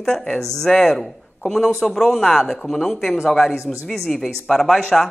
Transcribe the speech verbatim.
é zero. Como não sobrou nada, como não temos algarismos visíveis para baixar,